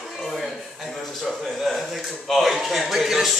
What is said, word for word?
Oh, yeah. I'm going to start playing that. Like oh, you can't play those